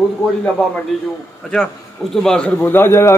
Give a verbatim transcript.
ਉਸ ਕੋਲ ਹੀ ਲੱਭਾ ਮੰਡੀ ਚੋਂ। ਅੱਛਾ, ਉਸ ਤੋਂ ਬਾਅਦ ਖਰਬੂਜ਼ਾ ਜਿਹੜਾ